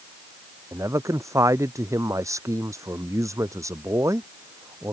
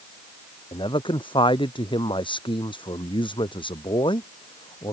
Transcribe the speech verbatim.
I never confided to him my schemes for amusement as a boy, or